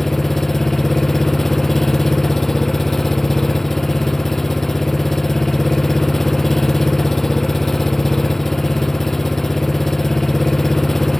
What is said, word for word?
(no speech)